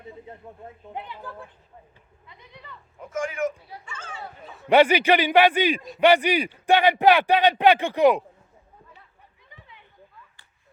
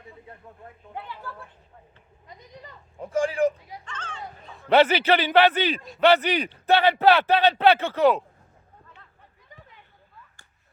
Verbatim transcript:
Encore Lilo. Vas-y Colline, vas-y, vas-y. T'arrêtes pas, t'arrêtes pas Coco.